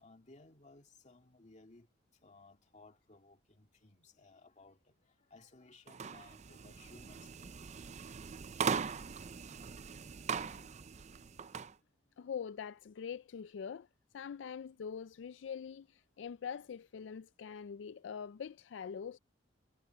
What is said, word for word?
Uh, there were some really uh, thought-provoking themes uh, about isolation and what humans Oh, that's great to hear. Sometimes those visually impressive films can be a bit hollow.